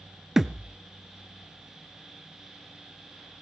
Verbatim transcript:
(no speech)